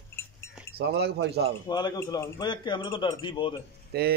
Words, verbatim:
अस्सलाम वालेकुम भाई साहब। वालेकुम सलाम। भैया कैमरे तो डरदी बहुत है।